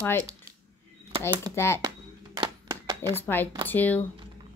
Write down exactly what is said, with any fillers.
part like that. There's part two.